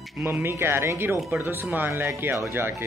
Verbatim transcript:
Mummy कह रहे हैं कि रोपड़ तो सामान लेके आओ जाके।